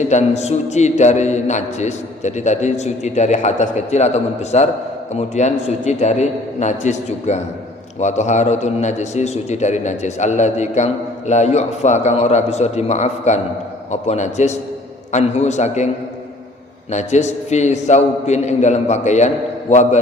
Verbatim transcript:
dan suci dari najis. Jadi tadi suci dari hadas kecil ataupun besar, kemudian suci dari najis juga. Wa taharatun najisi, suci dari najis. Alladzi kang la yu'fa, kang ora bisa dimaafkan apa najis, anhu saking najis, fi saubin ing dalam pakaian, wa